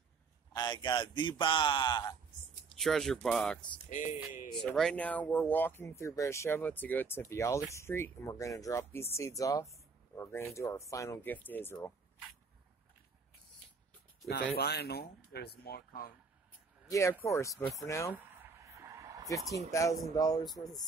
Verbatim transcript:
I got the box. Treasure box. Hey. So right now we're walking through Beersheba to go to Bialik Street, and we're going to drop these seeds off. We're going to do our final gift to Israel. Not final. There's more coming. Yeah, of course. But for now, fifteen thousand dollars worth of